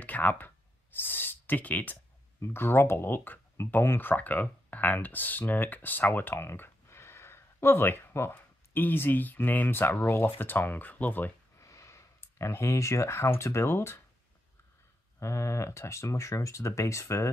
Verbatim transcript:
Cap, Stickit, Grobberlook, Bonecracker, and Snurk Sourtongue. Lovely. Well, easy names that roll off the tongue. Lovely. And here's your how to build. Uh, attach the mushrooms to the base first.